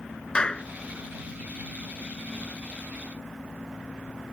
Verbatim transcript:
(no speech)